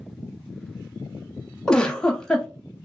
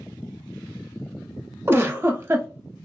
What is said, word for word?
(no speech)